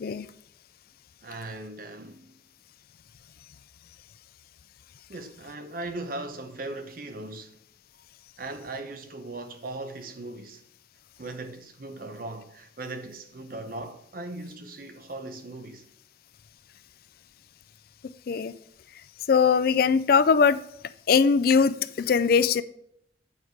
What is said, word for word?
Okay. And um, yes, I, I do have some favorite heroes, and I used to watch all his movies, whether it is good or wrong, whether it is good or not. I used to see all his movies. Okay. So we can talk about young youth generation.